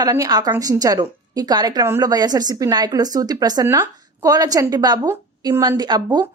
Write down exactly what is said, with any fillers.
చేయాలని ఆకాంక్షించారు. ఈ కార్యక్రమంలో వైఎస్ఆర్సీపీ నాయకులు సూతి ప్రసన్న, కోల చంటిబాబు, ఇమ్మంది అబ్బు,